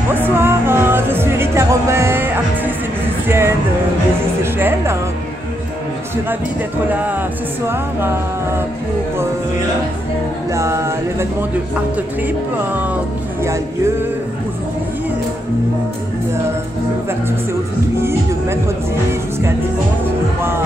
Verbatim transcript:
Bonsoir, euh, je suis Rita Romet, artiste et musicienne des Seychelles. Je suis ravie d'être là ce soir euh, pour euh, l'événement de Art Trip euh, qui a lieu aujourd'hui. Euh, L'ouverture c'est aujourd'hui, de mercredi jusqu'à dimanche.